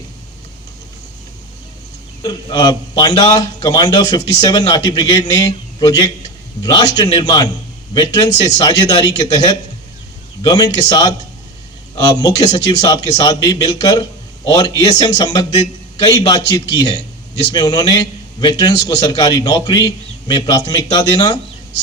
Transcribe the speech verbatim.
पांडा commander सत्तावन RT brigade ने project राष्ट्र निर्माण वेटरन से साझेदारी के तहत गवर्नमेंट के साथ आ, मुख्य सचिव साहब के साथ भी मिलकर और ईएसएम संबंधित कई बातचीत की है, जिसमें उन्होंने वेटरन्स को सरकारी नौकरी में प्राथमिकता देना,